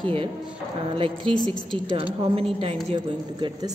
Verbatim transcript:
here uh, like three sixty turn, how many times you are going to get this